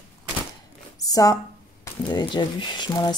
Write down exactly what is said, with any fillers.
Ça, vous avez déjà vu, je m'en lasse